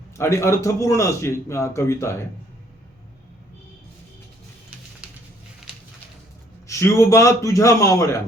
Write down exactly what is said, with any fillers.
आणि अर्थपूर्ण अशी कविता आहे. शिवबा तुझ्या मावळ्या